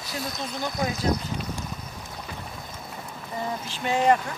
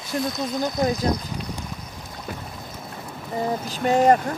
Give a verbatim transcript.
Şimdi tuzunu koyacağım. O pişmeye yakın.